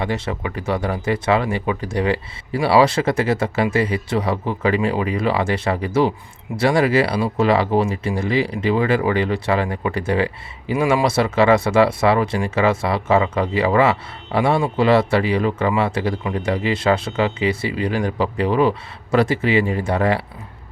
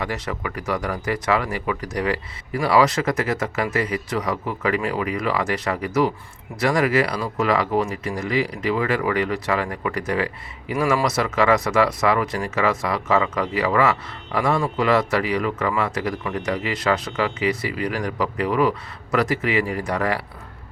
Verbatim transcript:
ಆದೇಶ ಕೊಟ್ಟಿದ್ದು, ಅದರಂತೆ ಚಾಲನೆ ಕೊಟ್ಟಿದ್ದೇವೆ. ಇನ್ನು ಅವಶ್ಯಕತೆಗೆ ತಕ್ಕಂತೆ ಹೆಚ್ಚು ಹಾಗೂ ಕಡಿಮೆ ಹೊಡೆಯಲು ಆದೇಶ ಆಗಿದ್ದು, ಜನರಿಗೆ ಅನುಕೂಲ ಆಗುವ ನಿಟ್ಟಿನಲ್ಲಿ ಡಿವೈಡರ್ ಹೊಡೆಯಲು ಚಾಲನೆ ಕೊಟ್ಟಿದ್ದೇವೆ. ಇನ್ನು ನಮ್ಮ ಸರ್ಕಾರ ಸದಾ ಸಾರ್ವಜನಿಕರ ಸಹಕಾರಕ್ಕಾಗಿ ಅವರ ಅನಾನುಕೂಲ ತಡೆಯಲು ಕ್ರಮ ತೆಗೆದುಕೊಂಡಿದ್ದಾಗಿ ಶಾಸಕ ಕೆ ಸಿ ವೀರೇಂದ್ರ ಪಪ್ಪಿ ಅವರು ಪ್ರತಿಕ್ರಿಯೆ ನೀಡಿದ್ದಾರೆ.